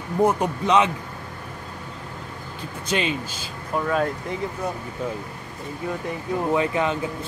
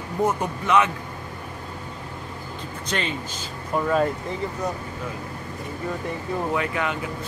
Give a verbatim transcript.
motovlog. Keep the change. Alright, thank you bro. Thank you, thank you. Buhay ka hanggang